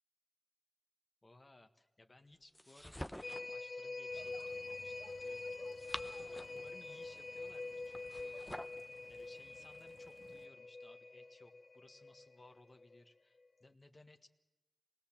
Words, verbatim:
Oha. Ya ben hiç bu arada taş fırın diye bir şey duymamıştım. Umarım iyi iş yapıyorlardır çünkü yani şey insanların çok duyuyorum işte abi et yok. Burası nasıl var olabilir? Ne- neden et